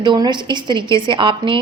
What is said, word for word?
donuts इस तरीके से आपने